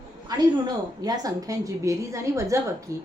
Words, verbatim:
आणि ऋण या संख्यांची बेरीज आणि वजाबाकी